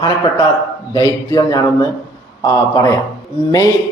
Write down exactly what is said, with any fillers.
പ്രധാനപ്പെട്ട ഡേറ്റുകൾ ഞാനൊന്ന് പറയാം. മെയ്